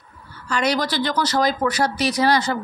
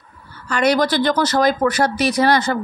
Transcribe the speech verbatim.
আর এই বছর যখন সবাই প্রসাদ দিয়েছে না, সব